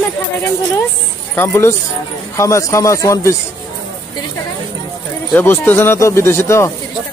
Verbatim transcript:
কাম্পুলুস how much how much one piece? এ বুঝতেছে না তো বিদেশি তো